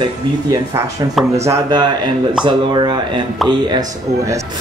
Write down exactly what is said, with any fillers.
like beauty and fashion from Lazada and Zalora and A S O S.